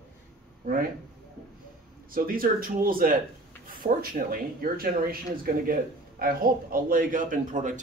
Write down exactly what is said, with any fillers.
right? So these are tools that, fortunately, your generation is going to get, I hope, a leg up in productivity.